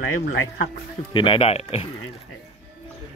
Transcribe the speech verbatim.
ไหลมันไหลครับที่ไหนได้